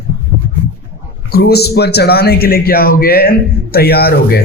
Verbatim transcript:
क्रूस पर चढ़ाने के लिए क्या हो गए? तैयार हो गए।